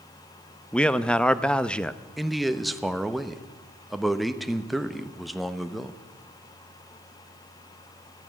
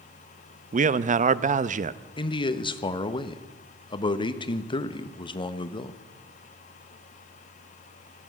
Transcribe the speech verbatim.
We haven't had our baths yet. India is far away. About eighteen thirty was long ago.